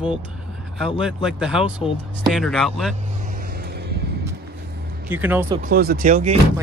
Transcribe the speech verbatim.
volt outlet like the household standard outlet. You can also close the tailgate.